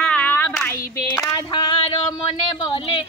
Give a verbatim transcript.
ভাইবে রাধার মনে বলে